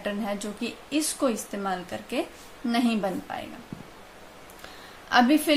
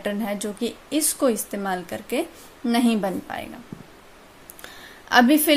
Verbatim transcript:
Pattern है जो कि इसको इस्तेमाल करके नहीं बन पाएगा। अभी